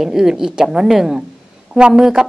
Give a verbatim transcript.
อื่นๆอีกจำนวนหนึ่งร่วมมือกับ